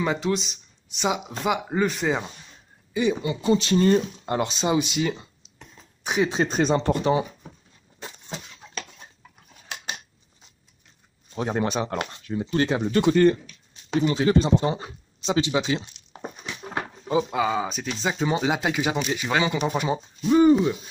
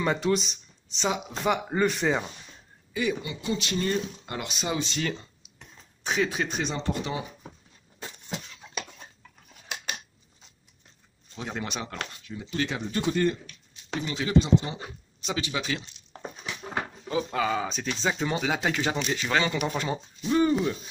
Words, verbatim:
matos, ça va le faire. Et on continue. Alors ça aussi, très très très important. Regardez-moi ça. Alors, je vais mettre tous les câbles de côté et vous montrer le plus important, sa petite batterie. Hop, ah, c'est exactement la taille que j'attendais. Je suis vraiment content, franchement. Wouh,